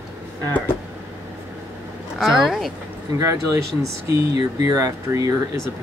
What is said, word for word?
Alright. So, Alright. Congratulations, Ski. Your beer after year is a